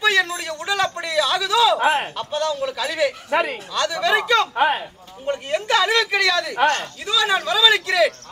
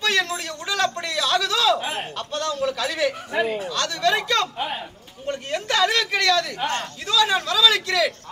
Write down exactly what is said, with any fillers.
எப்ப என்னுடைய உடல் அப்படி ஆகுதோ அப்பதான் உங்களுக்கு அழிவே. அது வரைக்கும் உங்களுக்கு எந்த அழிவு கிடையாது. இதுவா நான் வரவழைக்கிறேன்.